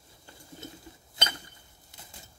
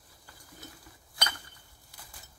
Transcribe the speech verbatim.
(no speech)